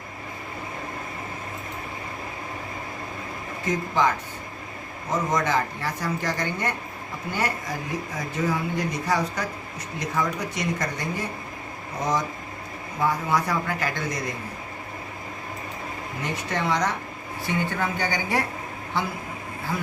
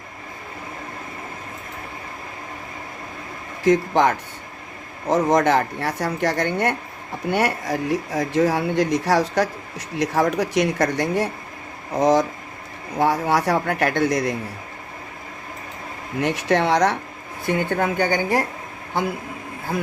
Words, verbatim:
Quick parts और word art. यहाँ से हम क्या करेंगे, अपने जो हमने जो लिखा है उसका लिखावट को चेंज कर देंगे और वहाँ वहाँ से हम अपना टाइटल दे देंगे। नेक्स्ट है हमारा सिग्नेचर में हम क्या करेंगे, हम हम